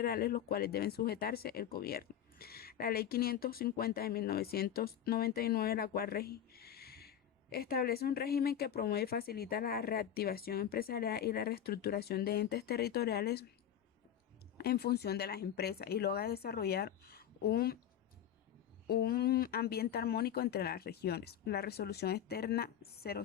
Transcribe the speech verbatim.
los cuales deben sujetarse el gobierno. La Ley quinientos cincuenta de mil novecientos noventa y nueve, la cual regi establece un régimen que promueve y facilita la reactivación empresarial y la reestructuración de entes territoriales en función de las empresas y logra desarrollar un, un ambiente armónico entre las regiones. La resolución externa cero